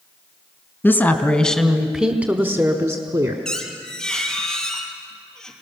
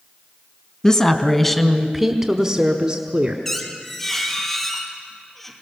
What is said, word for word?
This operation repeat till the syrup is clear.